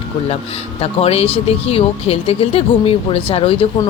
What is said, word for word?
করলাম। তা ঘরে এসে দেখি ও খেলতে খেলতে ঘুমিয়ে পড়েছে। আর ওই দেখুন